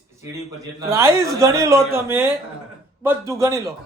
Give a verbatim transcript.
સીડી પર જેટલા પ્રાઇસ ગણી લો તમે, બધું ગણી લો.